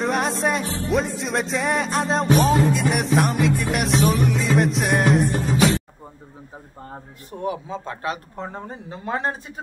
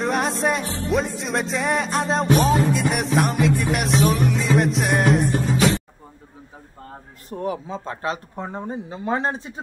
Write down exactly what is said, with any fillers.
ஆசை ஒளிச்சு வச்சேன் அத உன்கிட்ட சாமி கிட்ட சொல்லி வச்சேன். சோ அம்மா பட்டாளத்துக்கு போனவனே இன்னுமா நினைச்சிட்டு